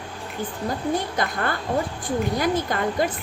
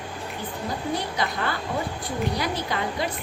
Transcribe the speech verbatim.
किस्मत ने कहा और चूड़ियाँ निकाल कर